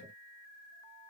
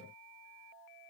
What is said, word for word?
(no speech)